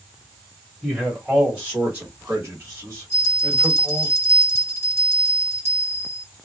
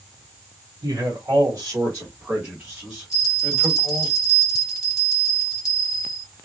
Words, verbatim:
He had all sorts of prejudices, and took all